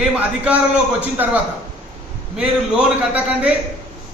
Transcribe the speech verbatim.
మేము అధికారంలోకి వచ్చిన తర్వాత మీరు లోన్ కట్టకండి,